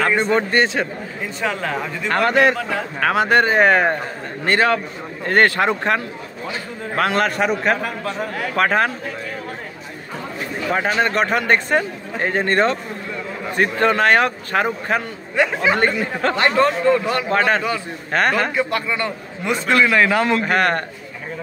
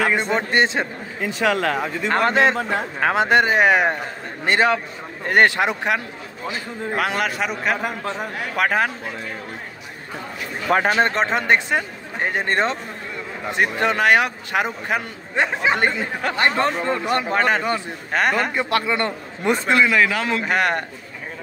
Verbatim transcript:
আপনি ভোট দিয়েছেন ইনশাআল্লাহ। যদি আমাদের আমাদের নীরব এই যে শাহরুখ খান, বাংলার শাহরুখ খান, পাঠান পাঠানের গঠন দেখছেন, এই যে নীরব চিত্রনায়ক শাহরুখ খান পাঠান। হ্যাঁ, মুশকিল নাই নাম। হ্যাঁ,